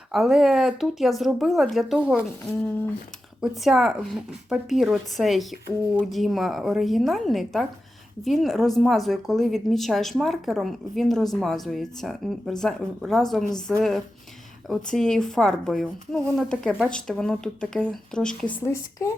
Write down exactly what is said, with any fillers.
Але тут я зробила для того, оця папір оцей у Діма оригінальний, так, він розмазує, коли відмічаєш маркером, він розмазується разом з оцією фарбою. Ну, воно таке, бачите, воно тут таке трошки слизьке,